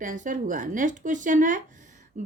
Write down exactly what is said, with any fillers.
Answer हुआ। Next question है